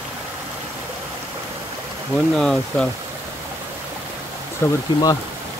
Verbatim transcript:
Bună așa. Să vârtim